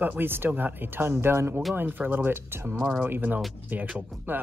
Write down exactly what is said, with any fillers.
but we still got a ton done. We'll go in for a little bit tomorrow, even though the actual uh,